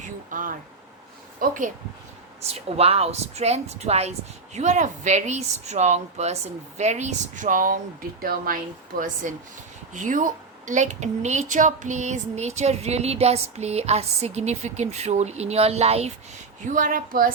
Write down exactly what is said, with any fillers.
you are. Okay. Wow, strength twice. You are a very strong person, very strong, determined person. You, like, nature plays, nature really does play a significant role in your life. You are a person